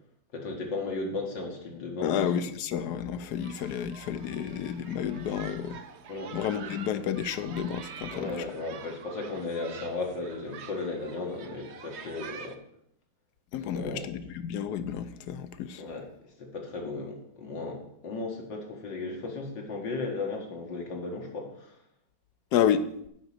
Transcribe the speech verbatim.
Peut-être on était pas en maillot de bain, tu sais, en slip de bain. Ah oui, c'est ça, ouais, non, il fallait, il fallait, il fallait des, des- des maillots de bain, euh, Ouais. vraiment maillots de bain et pas des shorts de bain, c'était Ouais, interdit, je crois. ouais, après, c'est pour ça qu'on est à Saint-Raph la deuxième fois l'année dernière, on avait tout acheté. euh, Hop, on avait acheté des maillots bien horribles, hein, ça, en plus. Ouais, c'était pas très beau, mais bon, au moins, au moins on s'est pas trop fait dégager. De toute façon, on s'était fait engueuler l'année dernière parce qu'on jouait avec un ballon, je crois. Ah oui,